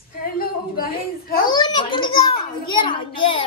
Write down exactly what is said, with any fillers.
Hello guys. Oh,